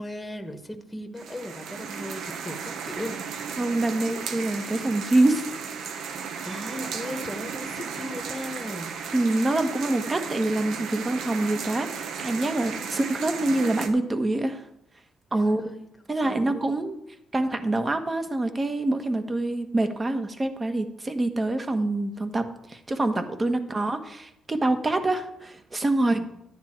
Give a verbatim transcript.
hoa rồi xem phim á, ý là bạn có đam mê trực thuộc các kiểu hông? Không, đam mê của tôi là tới phòng gym. À, ôi trời ơi, đang sexy vậy ta! Ừm, nó là cũng là một cách tại vì làm việc văn phòng nhiều quá, cảm giác là xương khớp nó như là bảy mươi tuổi vậy á. Trời Ồ, ơi, thật thế là sự nó luôn. cũng căng thẳng đầu óc á, xong rồi cái mỗi khi mà tôi mệt quá hoặc stress quá thì sẽ đi tới phòng phòng tập. Chỗ phòng tập của tôi nó có cái bao cát á, xong rồi